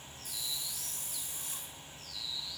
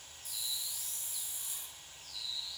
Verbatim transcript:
(no speech)